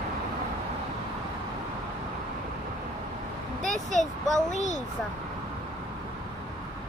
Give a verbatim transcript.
This is Belize.